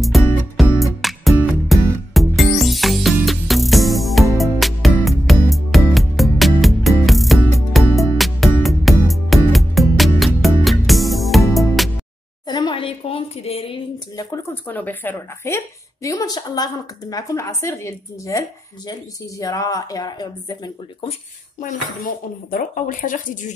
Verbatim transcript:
عليكم كي دايرين؟ نتمنى كلكم تكونوا بخير وعلى خير. اليوم ان شاء الله غنقدم معكم العصير ديال الدنجال. الدنجال تيجي رائع رائع بزاف ما نقول لكمش. المهم نخدموا ونهضروا. اول حاجه خديت جوج